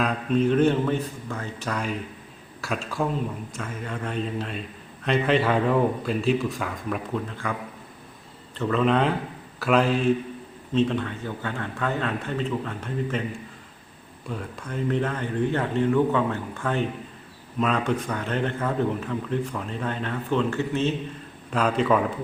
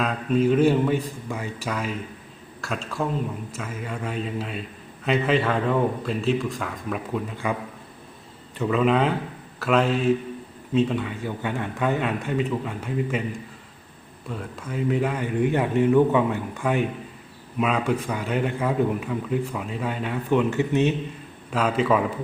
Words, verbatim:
หากมีเรื่องไม่สบายใจขัดข้องหมองใจอะไรยังไงให้ไพ่ทาโร่เป็นที่ปรึกษาสำหรับคุณนะครับจบแล้วนะใครมีปัญหาเกี่ยวกับการอ่านไพ่อ่านไพ่ไม่ถูกอ่านไพ่ไม่เป็นเปิดไพ่ไม่ได้หรืออยากเรียนรู้ความหมายของไพ่มาปรึกษาได้นะครับเดี๋ยวผมทำคลิปสอนให้ได้นะส่วนคลิปนี้ลาไปก่อนแล้ว